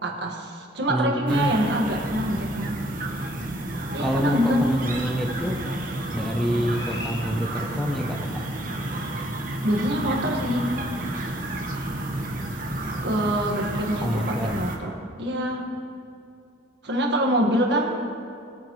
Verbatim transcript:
atas. Cuma trekkingnya yang agak kalau untuk pemandangan itu dari kota Mojokerto naik apa? Biasanya motor sih. Ke uh, pakai motor. Iya. Soalnya kalau mobil kan